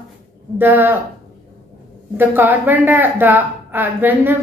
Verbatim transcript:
the the carbon the uh, when